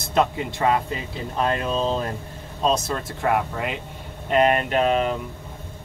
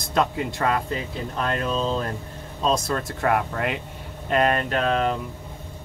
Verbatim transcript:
stuck in traffic and idle and all sorts of crap, right? And um,